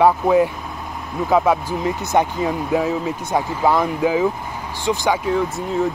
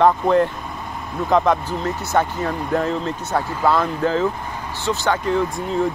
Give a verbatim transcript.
pas quoi nous capable de dire mais qui ça qui en dedans yo mais qui ça qui pas en dedans yo sauf ça que yo dit nous